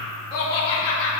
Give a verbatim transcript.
(no speech)